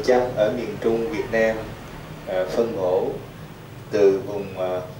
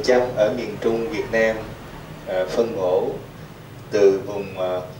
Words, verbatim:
chăm ở miền Trung Việt Nam à, phân bổ từ vùng à,